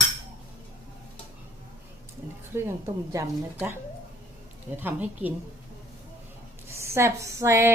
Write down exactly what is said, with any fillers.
เครื่องต้มยำนะจ๊ะเดี๋ยวทำให้กินแซ่บแซ่บ